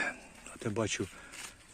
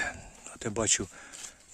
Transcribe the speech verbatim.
От я бачу